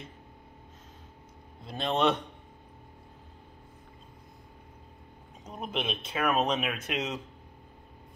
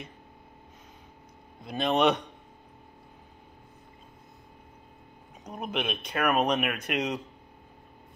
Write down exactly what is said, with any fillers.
vanilla. A little bit of caramel in there too.